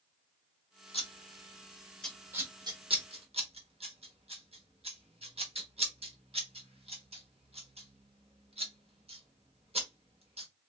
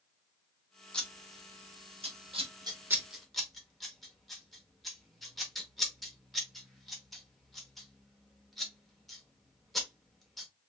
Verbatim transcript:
(no speech)